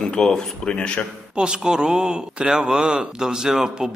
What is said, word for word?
Това в ускорения шах? По-скоро трябва да взема по